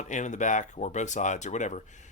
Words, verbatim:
and in the back, or both sides, or whatever.